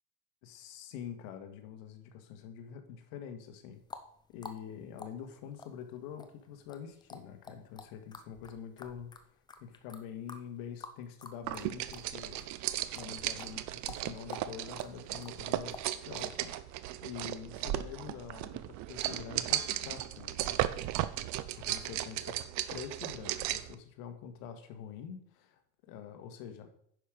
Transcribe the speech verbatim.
Sim, cara, digamos, as indicações são dife- diferentes, assim. E além do fundo, sobretudo, é o que, que você vai vestir, né, cara? Então isso aí tem que ser uma coisa muito. Tem que ficar bem, bem, tem que estudar bem, tem que analisar muito, porque senão depois acaba ficando uma coisa artificial. E o segredo da, da segurança é o contraste, porque você tem preto e branco. Se você tiver um contraste ruim, ah, ou seja,